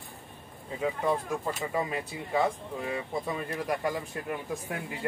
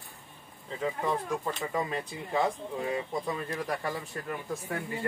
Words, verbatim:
এটা toss দুপাট্টাটাও matching কাজ, প্রথমে যেটা দেখালাম সেটার মতো সেম ডিজাইন।